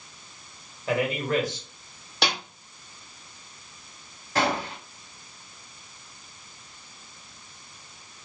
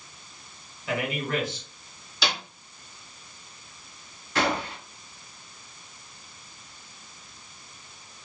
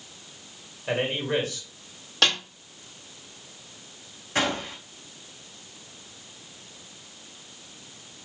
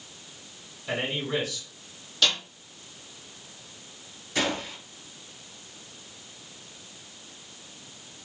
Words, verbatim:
At any risk.